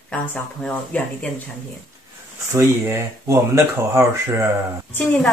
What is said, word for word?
让小朋友远离电子产品。所以我们的口号是亲近大